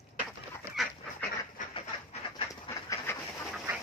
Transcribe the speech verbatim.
(no speech)